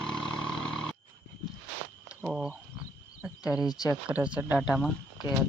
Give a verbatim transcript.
તો અત્યારે ચેક કરે છે ડાટામાં કે